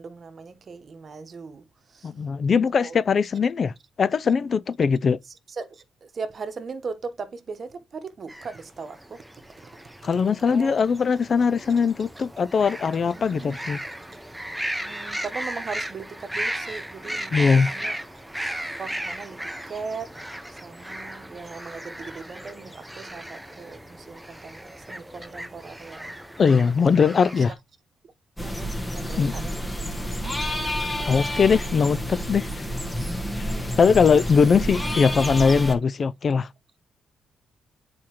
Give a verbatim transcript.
Bandung namanya Kei Imazu. Dia buka setiap hari Senin ya? Atau Senin tutup ya gitu? Setiap hari Senin tutup, tapi biasanya tiap hari buka deh setahu aku. Kalau nggak salah dia, aku pernah ke sana hari Senin tutup atau hari apa gitu sih. Hmm, tapi memang harus beli tiket dulu sih. Jadi yeah. Kalau ke sana beli tiket, sama yang emang gak gede-gede banget, menurut aku salah satu museum seni kontemporer. Oh iya, modern art ya. Hmm. Oke deh, noted deh. Tapi kalau gunung sih, ya Papandayan bagus sih, oke lah.